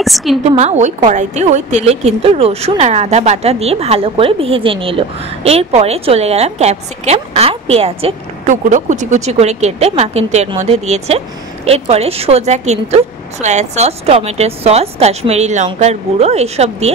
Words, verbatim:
কিন্তু মা ওই কড়াইতে ওই তেলে কিন্তু রসুন আর আদা বাটা দিয়ে ভালো করে ভেজে নিল। এরপরে চলে গেলাম ক্যাপসিকাম আর পেঁয়াজের টুকরো কুচি কুচি করে কেটে মা কিন্তু এর মধ্যে দিয়েছে। এরপরে সোজা কিন্তু সয়া সস, টমেটোর সস, কাশ্মীরি লঙ্কার গুঁড়ো এসব দিয়ে